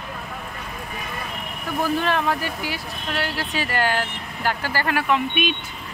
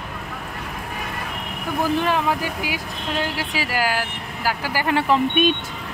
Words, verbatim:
তো বন্ধুরা আমাদের টেস্ট হয়ে গেছে, ডাক্তার দেখানো কমপ্লিট।